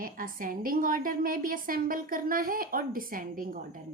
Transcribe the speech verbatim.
ascending order में भी assemble करना है और डिसेंडिंग ऑर्डर में